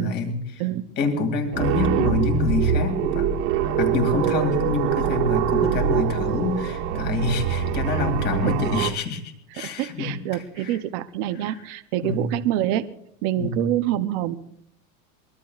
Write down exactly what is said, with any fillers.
là em em cũng đang cân nhắc mời những người khác, và mặc dù không thân nhưng nhưng mà có thể mời, cũng có thể mời thử, tại cho nó long trọng với chị. Được, thế thì chị bảo thế này nhá, về cái vụ khách mời ấy, mình cứ hòm hòm